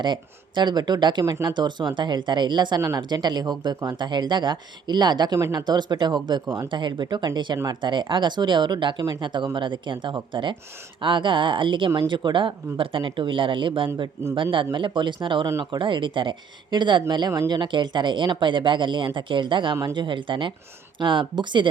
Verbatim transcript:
ತಡೆದ್ಬಿಟ್ಟು ಡಾಕ್ಯುಮೆಂಟ್ನ ತೋರಿಸು ಅಂತ ಹೇಳ್ತಾರೆ. ಇಲ್ಲ ಸರ್ ನಾನು ಅರ್ಜೆಂಟಲ್ಲಿ ಹೋಗಬೇಕು ಅಂತ ಹೇಳಿದಾಗ ಇಲ್ಲ ಡಾಕ್ಯುಮೆಂಟ್ನ ತೋರಿಸ್ಬಿಟ್ಟೆ ಹೋಗಬೇಕು ಅಂತ ಹೇಳಿಬಿಟ್ಟು ಕಂಡೀಷನ್ ಮಾಡ್ತಾರೆ. ಆಗ ಸೂರ್ಯ ಅವರು ಡಾಕ್ಯುಮೆಂಟ್ನ ತೊಗೊಂಬರೋದಕ್ಕೆ ಅಂತ ಹೋಗ್ತಾರೆ. ಆಗ ಅಲ್ಲಿಗೆ ಮಂಜು ಕೂಡ ಬರ್ತಾನೆ ಟೂ ವೀಲರಲ್ಲಿ. ಬಂದ್ಬಿಟ್ಟು ಬಂದಾದಮೇಲೆ ಪೊಲೀಸ್ನವ್ರು ಅವರನ್ನು ಕೂಡ ಹಿಡಿತಾರೆ. ಹಿಡಿದಾದ್ಮೇಲೆ ಮಂಜುನ ಕೇಳ್ತಾರೆ ಏನಪ್ಪ ಇದೆ ಬ್ಯಾಗಲ್ಲಿ ಅಂತ ಕೇಳಿದಾಗ ಮಂಜು ಹೇಳ್ತಾನೆ ಬುಕ್ಸ್ ಇದೆ